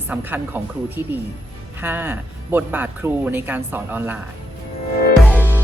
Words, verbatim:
สำคัญของครูที่ดี ห้า บทบาทครูในการสอนออนไลน์